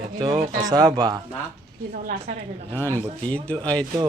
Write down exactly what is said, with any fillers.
Ito, kasaba. Yan, butido. Ah, ito.